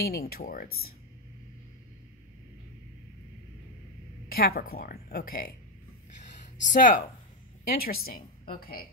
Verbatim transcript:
leaning towards. Capricorn. Okay. So, interesting. Okay.